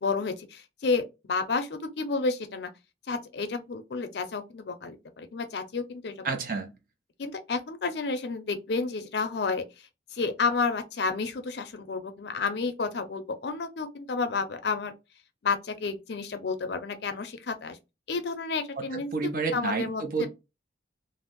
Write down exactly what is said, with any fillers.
বড় হয়েছি। যে বাবা শুধু কি বলবে সেটা না। চাচ এটা ভুল করলে চাচাও কিন্তু বকা দিতে পারে কিংবা চাচিও কিন্তু এটা করতে আচ্ছা। পারে। কিন্তু এখনকার জেনারেশন এ দেখবেন যে যেটা হয় যে আমার বাচ্চা আমি শুধু শাসন করব কিংবা আমিই কথা বলব। অন্য কেউ কিন্তু আমার বাবা আমার বাচ্চাকে এই জিনিসটা বলতে পারবে না। কেন শিখাতে আসবে? এই ধরনের একটা অর্থাৎ টেনডেন্সিও কিন্তু পরিবারের আমাদের মধ্যে দায়িত্ববোধ